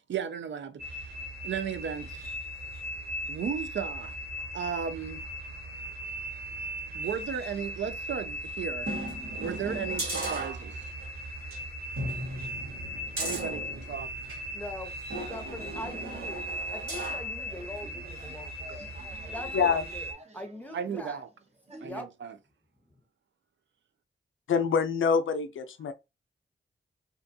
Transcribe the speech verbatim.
Yeah, I don't know what happened. In any event, Woozah. Um, were there any, let's start here. Were there any surprises? Anybody can talk. No, not for me. I knew, at least I knew they all didn't belong together. That's yeah. what I knew. I knew, I knew that. that. I yep. knew that. Then where nobody gets married.